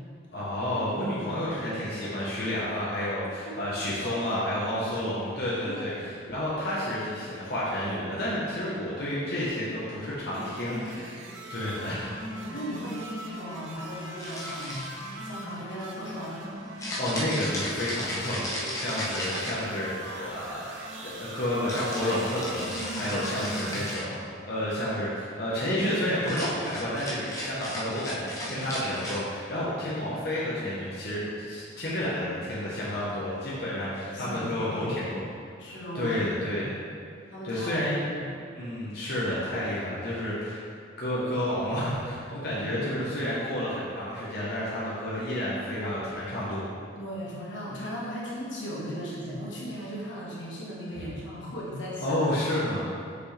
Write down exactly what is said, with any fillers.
哦，我女朋友还挺喜欢徐良啊，还有呃许嵩啊，还有汪苏泷，对对对。然后她其实挺喜欢华晨宇的，但是其实我对于这些都不是常听。对的。嗯，那你会听这种华语歌手吗？香港这边的歌手啊？哦，那个就非常不错了，像是像是呃歌像火影忍者，还有像是那个呃像是呃陈奕迅虽然也不是老牌吧，但是香港他的我感觉听他的比较多。然后我听王菲和陈奕迅，其实听这两个人听的相当多，基本上他们的歌我都听过。是容对的对的对，他们太虽然嗯是的太厉害了，就是歌歌王嘛，我感觉就是虽然过了很长时间，但是他的歌依然非常有传唱度。对，传唱传唱的还挺久的这个时间。我去年还去看了陈奕迅的那个演唱会，在西安哦，的时候。是吗？